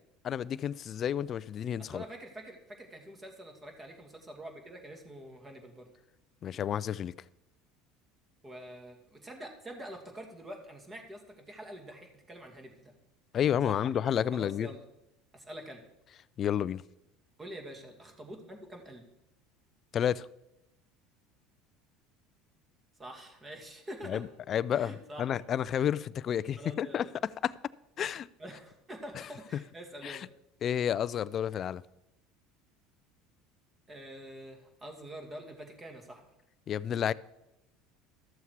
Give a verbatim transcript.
انا بديك هنتس ازاي وانت مش بتديني هنتس اصل انا خالص؟ فاكر فاكر فاكر كان في مسلسل انا اتفرجت عليه، كان مسلسل رعب كده، كان اسمه هانيبال برضه. ماشي يا ابو، واحد صفر ليك. و... وتصدق تصدق انا افتكرت دلوقتي، انا سمعت يا اسطى كان في حلقه للدحيح بتتكلم عن هانيبال ده. ايوه، ما صح. عنده حلقه كامله خلاص كبيره. يلا، اسالك انا. يلا بينا. قول لي يا باشا، الاخطبوط عنده كام قلب؟ ثلاثة. صح ماشي. عيب عيب بقى، صح. انا انا خبير في التكويكي. خلاص يا باشا. اسال يلا. ايه هي اصغر دولة في العالم؟ آه، اصغر دولة الفاتيكان يا صاحبي. يا ابن اللعيب.